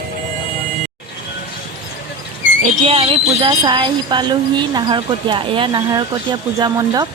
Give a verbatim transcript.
এতিয়া আমি পূজা চাই আহি পালোহি নাহৰকটীয়া। এয়া নাহৰকটীয়া পূজা মণ্ডপ।